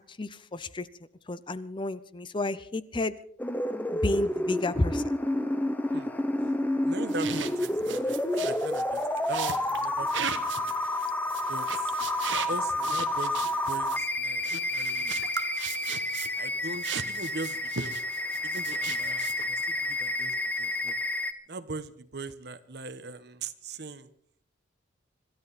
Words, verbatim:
actually frustrating. It was annoying to me. So I hated being the bigger person. Hmm. Knowing that context, I like I kind of get it. That one can never frustrate me. But also that brought to the point now. I I don't even girls will be girls. Even though I'm biased, I still believe that girls will be girls. But that boys will be boys like like um saying